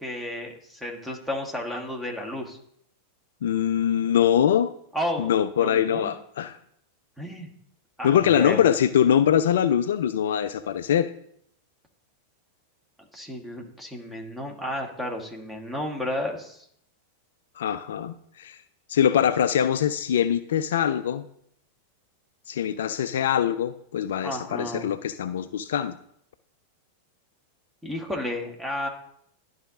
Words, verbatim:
que se- entonces estamos hablando de la luz. No, Oh, no, por ahí no no. va. Eh, No A porque la nombras, ver, si tú nombras a la luz, la luz no va a desaparecer. si, si me nom- ah, claro, si me nombras, Ajá. Si lo parafraseamos es si emites algo, si emitas ese algo, pues va a desaparecer ajá, lo que estamos buscando. híjole, ah,